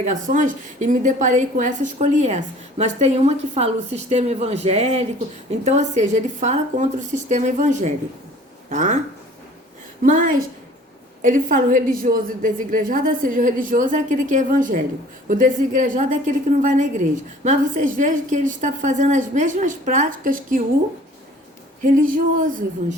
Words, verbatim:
pregações e me deparei com essa, escolhi essa. Mas tem uma que fala o sistema evangélico, então, ou seja, ele fala contra o sistema evangélico, tá? Mas ele fala o religioso e o desigrejado, ou seja, o religioso é aquele que é evangélico, o desigrejado é aquele que não vai na igreja. Mas vocês vejam que ele está fazendo as mesmas práticas que o religioso evangélico.